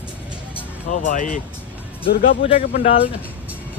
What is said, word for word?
ओ भाई दुर्गा पूजा के पंडाल